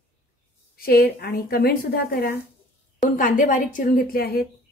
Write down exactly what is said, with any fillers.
Share आणि comment सुद्धा करा। दोन कांदे बारीक चिरून घेतले आहेत।